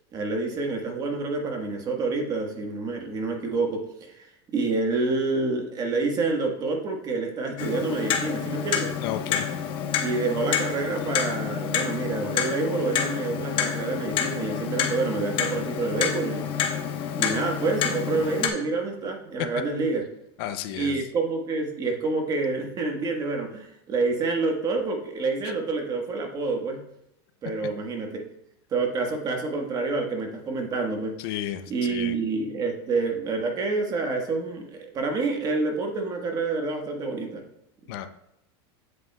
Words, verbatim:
A él le dicen, él está jugando creo que para Minnesota ahorita, si no me, si no me equivoco. Y él, él le dice el doctor porque él estaba estudiando medicina, ¿sí me entiendes? Ah, ok. Y dejó la carrera para, bueno, mira, yo le digo, voy a hacer una carrera de medicina y simplemente, bueno, me voy a estar por el tipo de béisbol. Y nada, pues, se fue por el béisbol y mira dónde está, en las grandes ligas. Así es. Y es como que, y es como que, ¿entiendes? Bueno, le dicen al doctor, porque le dicen al doctor, le quedó fue el apodo, pues. Pero imagínate. Todo caso, caso contrario al que me estás comentando, pues. Sí, y sí. este, la verdad que, o sea, eso, para mí, el deporte es una carrera de verdad bastante bonita. Ah.